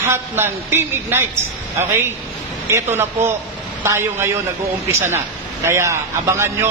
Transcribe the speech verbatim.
Lahat ng Team Ignites, okay? Ito na po, tayo ngayon nag-uumpisa na. Kaya abangan nyo